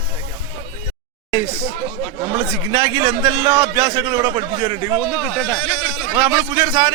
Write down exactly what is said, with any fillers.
നമ്മള് സിഗ്നാഗിൽ എന്തെല്ലാം അഭ്യാസങ്ങൾ ഇവിടെ പഠിപ്പിച്ചിട്ടുണ്ട്. ഒന്ന് കിട്ടട്ടെ, നമ്മള് പുതിയൊരു സാധനം